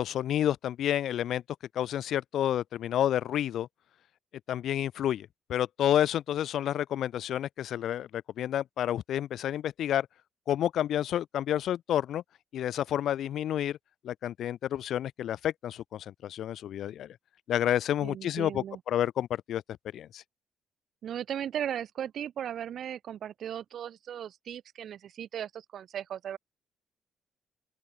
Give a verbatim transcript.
Los sonidos también, elementos que causen cierto determinado de ruido, eh, también influye. Pero todo eso entonces son las recomendaciones que se le recomiendan para usted empezar a investigar cómo cambiar su, cambiar su entorno y de esa forma disminuir la cantidad de interrupciones que le afectan su concentración en su vida diaria. Le agradecemos muchísimo por, Entiendo. por haber compartido esta experiencia. No, yo también te agradezco a ti por haberme compartido todos estos tips que necesito y estos consejos. De